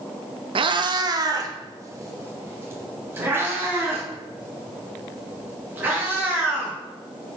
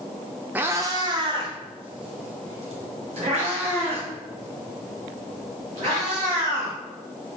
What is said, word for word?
(no speech)